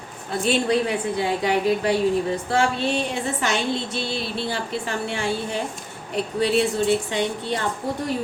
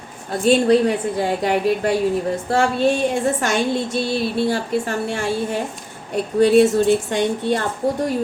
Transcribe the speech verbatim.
Again वही message आया, guided by universe. तो आप ये एज अ साइन लीजिए, ये रीडिंग आपके सामने आई है एक्वेरियस ज़ोडिएक साइन की। आपको तो